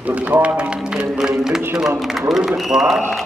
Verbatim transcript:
The timing in the Michelin Cruiser class